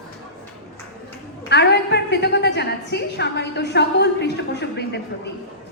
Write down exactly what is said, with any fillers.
আরো একবার কৃতজ্ঞতা জানাচ্ছি সম্মানিত সকল পৃষ্ঠপোষকবৃন্দের প্রতি।